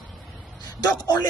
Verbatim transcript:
Donc on les